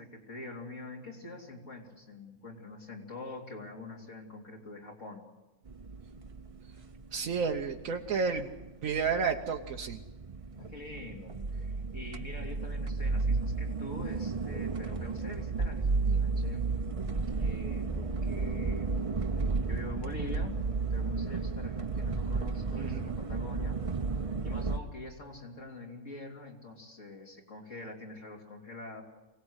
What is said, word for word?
Que te diga lo mío, ¿en qué ciudad se encuentra? ¿Se encuentra, no sé, en Tokio o en alguna ciudad en concreto de Japón? Sí, el, creo que el video era de Tokio, sí. Ah, qué lindo. Y mira, yo también estoy en las mismas que tú, este, pero me gustaría visitar a Liechtenstein, eh, porque yo vivo en Bolivia, pero me gustaría visitar Argentina, no conozco, estoy en Patagonia. Y más aún que ya estamos entrando en invierno, entonces se congela, tienes lagos congelados.